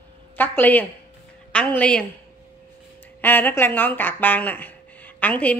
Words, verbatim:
cắt liền, ăn liền, à, rất là ngon các bạn nè. Ăn thì